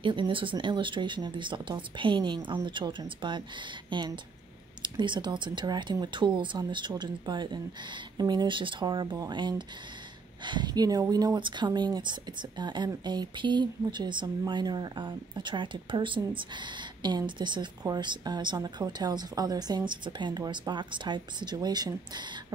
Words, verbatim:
and this was an illustration of these adults painting on the children's butt, and these adults interacting with tools on this children's butt, and I mean, it was just horrible. And you know, we know what's coming. It's it's uh, M A P, which is a minor um, attracted persons, and this, of course, uh, is on the coattails of other things. It's a Pandora's box type situation.